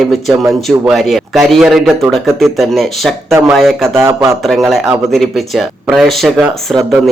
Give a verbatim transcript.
വെച്ച മഞ്ജു വാര്യർ കരിയറിന്റെ തുടക്കത്തിൽ തന്നെ ശക്തമായ കഥാപാത്രങ്ങളെ അവതരിപ്പിച്ച് പ്രേക്ഷക ശ്രദ്ധ